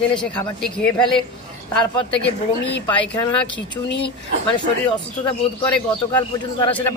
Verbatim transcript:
জেনে সে খাবারটি খেয়ে ফেলে, তারপর থেকে বমি, পায়খানা, খিঁচুনি, মানে শরীর অসুস্থতা বোধ করে। গতকাল পর্যন্ত তারা সেটা